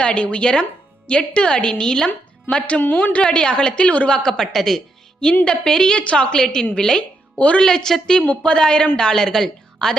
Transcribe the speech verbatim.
அடி உயரம், எட்டு அடி நீளம் மற்றும் மூன்று அடி அகலத்தில் உருவாக்கப்பட்டது. இந்த பெரிய சாக்லேட்டின் விலை ஒரு லட்சத்தி முப்பதாயிரம் டாலர்கள்.